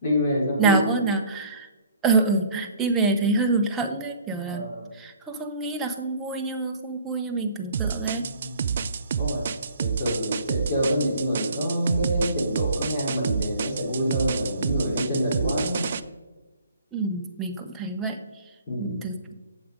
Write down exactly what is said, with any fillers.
Đi về xong nào có nào ừ, ừ, đi về thấy hơi hụt hẫng ấy, kiểu là ờ, không không nghĩ là không vui nhưng không vui như mình tưởng tượng ấy. đúng rồi, thực sự sẽ chơi với những người có cái trình độ có ngang mình thì nó sẽ vui hơn là những người đi chênh lệch quá. Ừ, mình cũng thấy vậy. Ừ. Thực